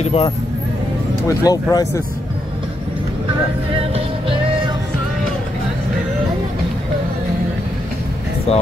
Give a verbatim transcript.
bar with low prices. Yeah.